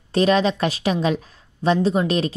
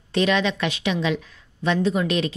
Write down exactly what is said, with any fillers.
தீராத கஷ்டங்கள் வந்து கொண்டே இருக்கிறது.